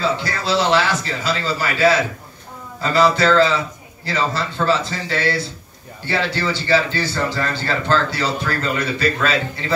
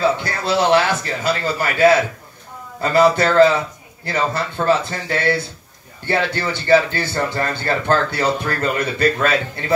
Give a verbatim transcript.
Cantwell, Alaska, hunting with my dad. I'm out there, uh, you know, hunting for about ten days. You got to do what you got to do sometimes. You got to park the old three-wheeler, the big red. Anybody